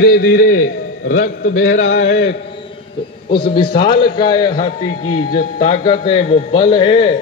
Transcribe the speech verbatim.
धीरे धीरे रक्त बह रहा है तो उस विशाल काय हाथी की जो ताकत है वो बल है।